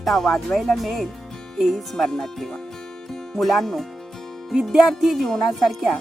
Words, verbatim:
ठसका वाजवायला मिळेल हेही स्मरणात ठेवा. मुलांनो, विद्यार्थी जीवनासारख्या